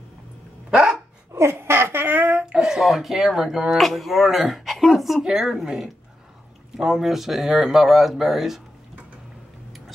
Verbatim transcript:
Ah! I saw a camera come around the corner. That scared me. I'm going to sit here at my raspberries.